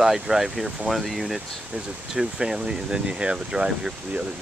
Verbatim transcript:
side drive here for one of the units. There's a two family, and then you have a drive here for the other unit.